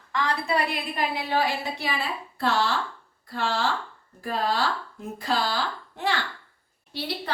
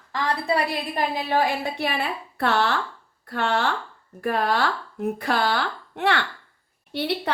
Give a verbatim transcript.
ആദ്യത്തെ വരി എഴുതി കഴിഞ്ഞല്ലോ. എന്തൊക്കെയാണ്? ക, ഖ, ഗ, ഘ, ങ. ഇനി